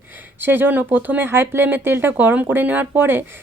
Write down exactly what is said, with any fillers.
সেই জন্য প্রথমে হাই ফ্লেমে তেলটা গরম করে নেওয়ার পরে